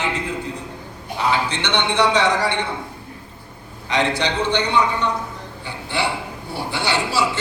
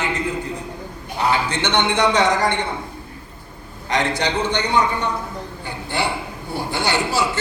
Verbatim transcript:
നിർത്തിയത്. പാട്ടിന്റെ നന്ദി താൻ വേറെ കാണിക്കണം. അരിച്ചാക്ക് കൊടുത്തേക്ക് മറക്കണ്ട. എന്റെ മോന്റെ കാര്യം മറക്ക